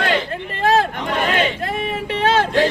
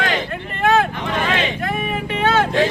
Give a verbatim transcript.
NTR Jai NTR.